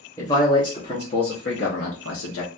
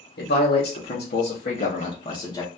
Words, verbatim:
It violates the principles of free government by subject